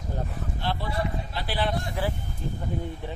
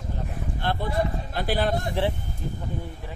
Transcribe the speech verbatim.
Ah, coach, antay lang natin si Direk. Dito sa kini Direk.